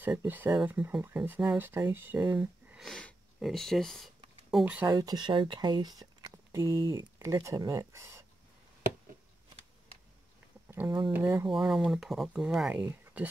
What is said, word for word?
said with Sarah from Pumpkin's Nail Station. It's just also to showcase the glitter mix. And on the other one I want to put a grey, just